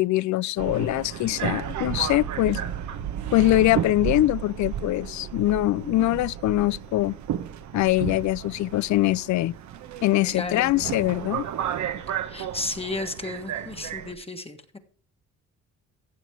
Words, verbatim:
vivirlo solas, quizá, no sé, pues pues lo iré aprendiendo porque, pues, no no las conozco a ella y a sus hijos en ese en ese Claro. trance, ¿verdad? Sí, es que es difícil.